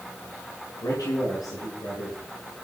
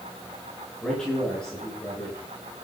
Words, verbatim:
Great you are, said his brother.